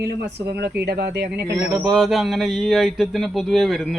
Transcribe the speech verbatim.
അസുഖങ്ങളോ കീടബാധ അങ്ങനെ കീടബാധ അങ്ങനെ ഈ ഐറ്റത്തിന് പൊതുവേ വരുന്നു.